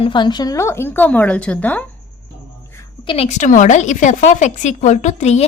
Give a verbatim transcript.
ఫంక్షన్లో ఇంకో మోడల్ చూద్దాం. Okay, next model. If F of X equal to three